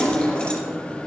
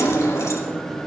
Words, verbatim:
(no speech)